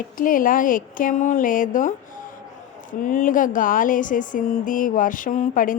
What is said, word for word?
మెట్లు ఇలా ఎక్కామో లేదో ఫుల్గా గాలి వేసేసింది, వర్షం పడింది.